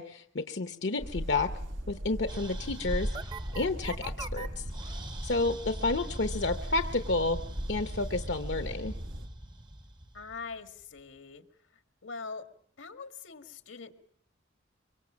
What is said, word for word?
mixing student feedback with input from the teachers and tech experts. So the final choices are practical and focused on learning. I see. Well, balancing student